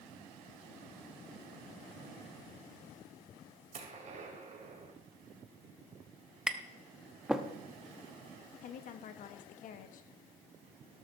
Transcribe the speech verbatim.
Henry Dunbar got into the carriage.